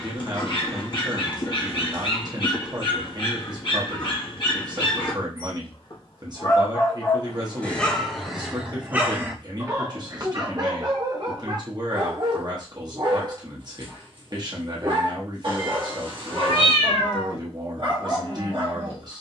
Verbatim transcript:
Give him out any terms that he did not intend to part with any of his property, except for current money. Then Sir Balak, equally resolute, strictly forbid any purchases to be made, hoping to wear out the rascal's obstinacy. The that had now revealed itself to the light and thoroughly warned was indeed marvelous.